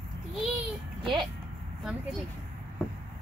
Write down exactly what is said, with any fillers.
Get. Mama can take.